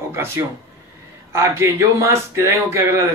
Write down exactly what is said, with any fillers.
ocasión. A quien yo más tengo que agradecer